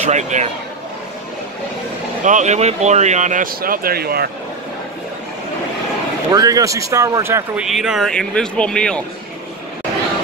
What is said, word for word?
right there. Oh, it went blurry on us. Oh, there you are. We're going to go see Star Wars after we eat our invisible meal.